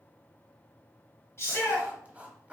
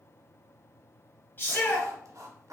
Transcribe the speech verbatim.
Shit!